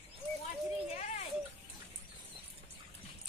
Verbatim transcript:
વાંચરી યાર